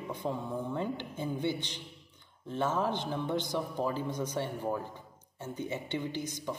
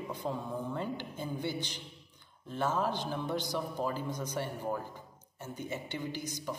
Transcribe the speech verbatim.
of a moment in which large numbers of body muscles are involved and the activities performed